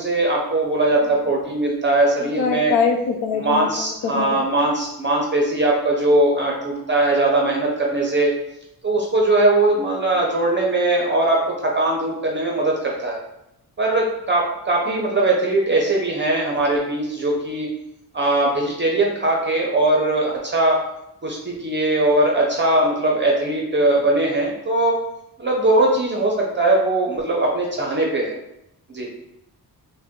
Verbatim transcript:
से आपको बोला जाता है प्रोटीन मिलता है शरीर हाँ, में, टाइट होता है मांस हाँ, मांस मांसपेशी आपका जो अ, टूटता है ज़्यादा मेहनत करने से, तो उसको जो है वो मतलब जोड़ने में और आपको थकान दूर करने में मदद करता है। पर का काफ़ी मतलब एथलीट ऐसे भी हैं हमारे बीच जो कि अ, वेजिटेरियन खा के और अच्छा कुश्ती किए और अच्छा मतलब एथलीट बने हैं, तो मतलब दोनों चीज़ हो सकता है, वो मतलब अपने चाहने पे है। जी।